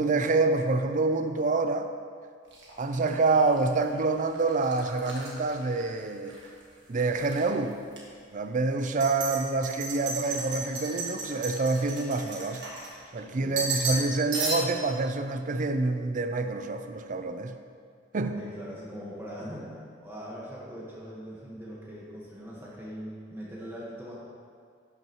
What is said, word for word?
D G, pues por ejemplo Ubuntu ahora han sacado, están clonando las herramientas de, de G N U. O sea, en vez de usar las que ya trae por defecto Linux, están haciendo unas nuevas. O sea, quieren salirse del negocio para hacerse una especie de Microsoft, los cabrones. Claro, así como para haberse aprovechado de lo que construyeron hasta que meterle al tomate.